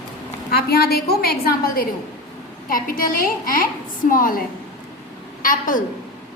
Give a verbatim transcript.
आप यहाँ देखो, मैं एग्जांपल दे रही हूँ, कैपिटल ए एंड स्मॉल है। एप्पल